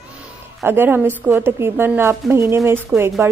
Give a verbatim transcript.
अगर हम इसको तकरीबन आप महीने में इसको एक बार